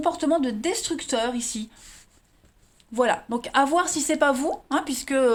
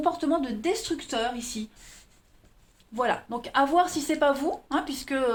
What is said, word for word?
comportement de destructeur ici. Voilà, donc à voir si c'est pas vous, hein, puisque